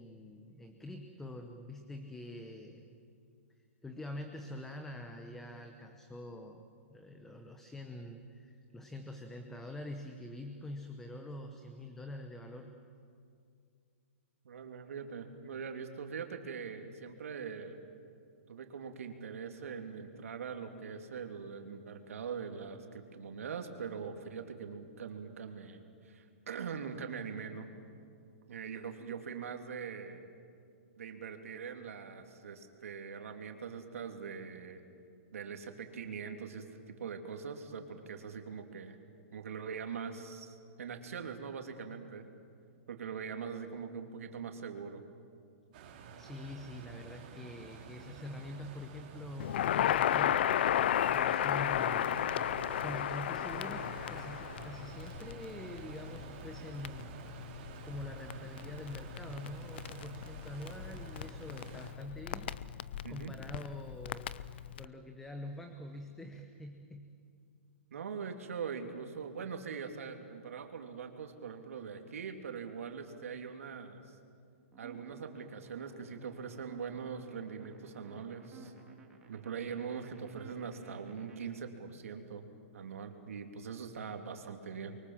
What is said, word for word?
en Krypton, viste que, que últimamente Solana ya alcanzó eh, los, los cien, los ciento setenta dólares y que Bitcoin superó los cien mil dólares de valor. Bueno, fíjate, no había visto. Fíjate que siempre tuve como que interés en entrar a lo que es el, el mercado de las criptomonedas, pero fíjate que nunca, nunca me, nunca me animé, ¿no? Eh, yo, yo fui más de, de invertir en las este, herramientas estas de, del ese and pe quinientos y este tipo de cosas, o sea, porque es así como que, como que lo veía más en acciones, ¿no? Básicamente, porque lo veía más así como que un poquito más seguro. Sí, sí, la verdad es que, que esas herramientas, por ejemplo, son bastante seguras, casi, casi siempre, digamos, ofrecen como la rentabilidad del mercado, ¿no? ocho por ciento anual, y eso está bastante bien comparado con lo que te dan los bancos, ¿viste? No, de hecho, incluso, bueno, sí, o sea, comparado con los bancos, por ejemplo, de aquí, pero igual este, hay unas... algunas aplicaciones que sí te ofrecen buenos rendimientos anuales. Por ahí hay algunos que te ofrecen hasta un quince por ciento anual y pues eso está bastante bien.